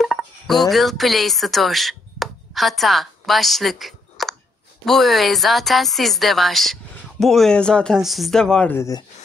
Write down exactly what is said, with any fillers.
Google Play Store. Hata, başlık. Bu öğe zaten sizde var. Bu öğe zaten sizde var dedi.